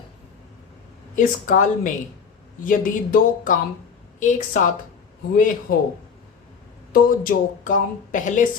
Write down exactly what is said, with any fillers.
इस काल में यदि दो काम एक साथ हुए हो तो जो काम पहले